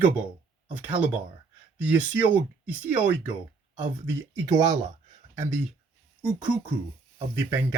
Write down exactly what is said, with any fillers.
Igobo of Calabar, the Isioigo of the Iguala, and the Ukuku of the Bengal.